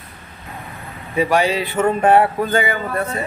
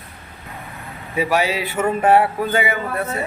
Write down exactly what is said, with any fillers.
তে ভাই এই শোরুমটা কোন জায়গার মধ্যে আছে?